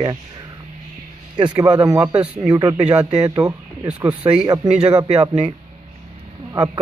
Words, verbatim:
है। इसके बाद हम वापस न्यूट्रल पे जाते हैं, तो इसको सही अपनी जगह पे आपने आपका